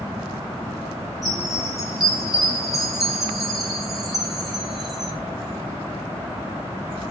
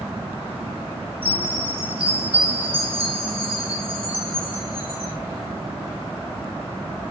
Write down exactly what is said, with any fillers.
(no speech)